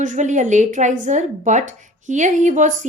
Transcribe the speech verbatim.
usually a late riser, but here he was